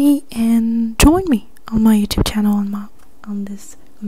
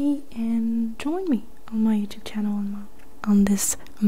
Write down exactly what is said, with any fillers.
and join me on my YouTube channel on my on this